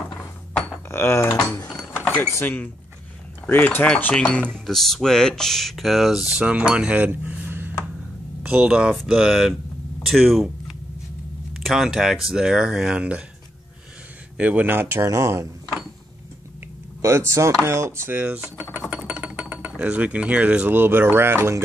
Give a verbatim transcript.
um, fixing, reattaching the switch because someone had pulled off the two contacts there and it would not turn on. But something else is, as we can hear, there's a little bit of rattling